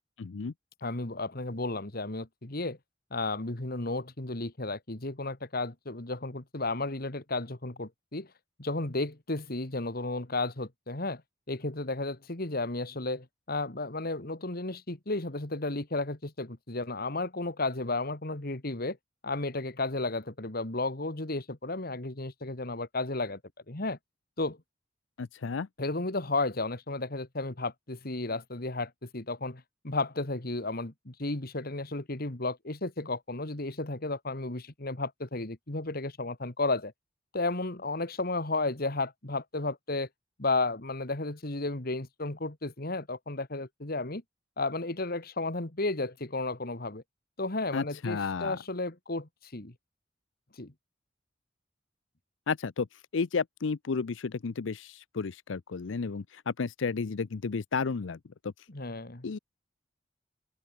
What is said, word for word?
হু, হু। আমি ব আপনাকে বললাম যে আমি হচ্ছে গিয়ে আ বিভিন্ন নোট কিন্তু লিখে রাখি। যেকোনো একটা কাজ য যখন করতেছি বা আমার রিলেটেড কাজ যখন করতেছি, যখন দেখতেছি যে নতুন, নতুন কাজ হচ্ছে, হ্যাঁ? এক্ষেত্রে দেখা যাচ্ছে কি যে আমি আসলে আ বা মানে নতুন জিনিস শিখলেই সাথে, সাথে এটা লিখে রাখার চেষ্টা করছি যেন আমার কোন কাজে বা আমার কোন ক্রিয়েটিভ এ আমি এটাকে কাজে লাগাতে পারি বা ব্লগও যদি এসে পড়ে আমি আগের জিনিসটাকে যেন আবার কাজে লাগাতে পারি, হ্যাঁ? তো আচ্ছা। এরকমই তো হয় যে অনেক সময় দেখা যাচ্ছে আমি ভাবতেছি, রাস্তা দিয়ে হাঁটতেছি, তখন ভাবতে থাকি আমার যেই বিষয়টা নিয়ে আসলে ক্রিয়েটিভ ব্লক এসেছে কখনো যদি এসে থাকে তখন আমি ওই বিষয়টা নিয়ে ভাবতে থাকি যে কিভাবে এটাকে সমাধান করা যায়। তো এমন অনেক সময় হয় যে হাট ভাবতে, ভাবতে বা মানে দেখা যাচ্ছে যদি আমি ব্রেইনস্টর্ম করতেছি, হ্যাঁ? তখন দেখা যাচ্ছে যে আমি আ মানে এটার একটা সমাধান পেয়ে যাচ্ছি কোন না কোনভাবে। তো হ্যাঁ, মানে আচ্ছা। চেষ্টা আসলে করছি। জি। আচ্ছা, তো এই যে আপনি পুরো বিষয়টা কিন্তু বেশ পরিষ্কার করলেন এবং আপনার স্ট্র্যাটেজিটা কিন্তু বেশ দারুণ লাগলো। তো হ্যাঁ। এই